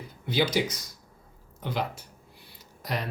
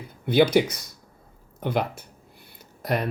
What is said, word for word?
the optics of that. And